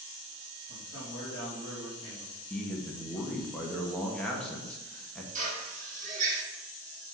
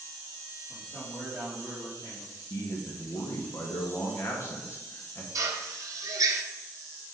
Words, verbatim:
from somewhere down the river it came from. He had been worried by their long absence. And